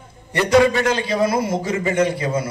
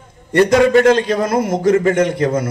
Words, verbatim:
ఇద్దరు బిడ్డలకి ఇవ్వను, ముగ్గురు బిడ్డలకి ఇవ్వను.